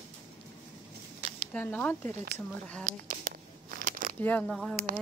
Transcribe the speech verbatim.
Тэгээ ногоон дээр цөмөр харъя. Би ногоо